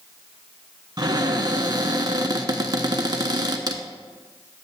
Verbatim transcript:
(no speech)